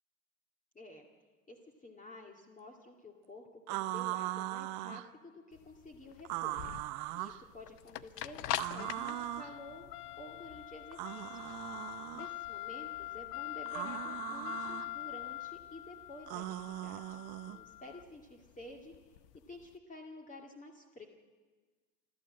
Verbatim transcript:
É, esses sinais mostram que o corpo perdeu água mais Ah, rápido do que conseguiu repor. E ah, isso pode acontecer após muito ah, calor ou durante exercícios. ah, Nesses momentos, é bom beber água antes, ah, durante e depois da atividade. ah. Não espere sentir sede e tente ficar em lugares mais frescos.